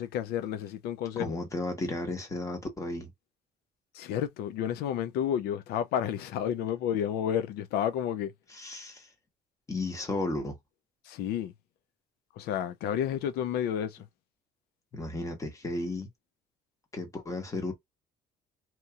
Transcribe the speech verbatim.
sé qué hacer, necesito un consejo. ¿Cómo te va a tirar ese dato ahí? Cierto, yo en ese momento, Hugo, yo estaba paralizado y no me podía mover. Yo estaba como que, Y solo, sí, o sea, ¿qué habrías hecho tú en medio de eso? imagínate, es que ahí, ¿qué puede hacer uno?